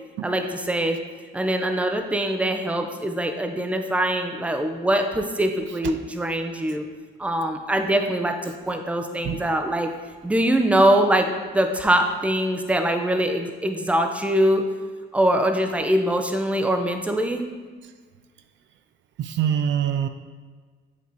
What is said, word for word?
I like to say. And then another thing that helps is like identifying like what specifically drains you. Um, I definitely like to point those things out. Like, do you know like the top things that like really ex- exhaust you, or or just like emotionally or mentally? Hmm.